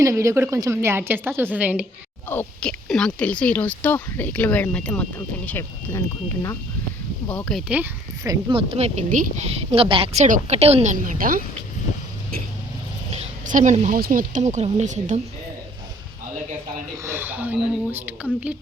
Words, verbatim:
నేను వీడియో కూడా కొంచెం యాడ్ చేస్తా, చూసేసేయండి. ఓకే, నాకు తెలిసి ఈరోజుతో రేకులు వేయడం అయితే మొత్తం ఫినిష్ అయిపోతుంది అనుకుంటున్నా. బాక్ అయితే ఫ్రంట్ మొత్తం అయిపోయింది, ఇంకా బ్యాక్ సైడ్ ఒక్కటే ఉందన్నమాట. సార్ మనం హౌస్ మొత్తం ఒక రౌండ్ వేసేద్దాం. Almost complete.